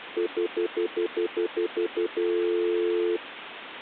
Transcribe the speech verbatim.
(no speech)